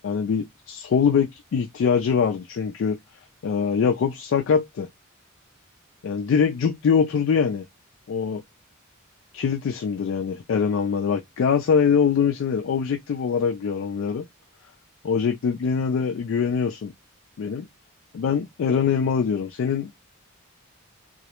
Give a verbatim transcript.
Yani bir sol bek ihtiyacı vardı çünkü e, Jakobs sakattı. Yani direkt cuk diye oturdu yani. O kilit isimdir yani Eren Almanya'da. Bak Galatasaray'da olduğum için değil, objektif olarak yorumluyorum. Objektifliğine de güveniyorsun benim. Ben Eren Elmalı diyorum. Senin